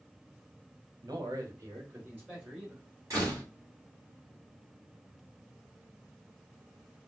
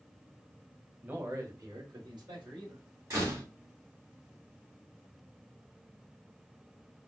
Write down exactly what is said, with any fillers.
Nor, it appeared, could the inspector either.